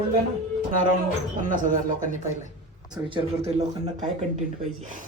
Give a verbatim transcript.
Around पन्नास हजार लोकांनी पाहिलाय. असं विचार करतोय लोकांना काय कंटेंट पाहिजे.